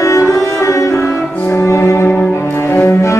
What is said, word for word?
(no speech)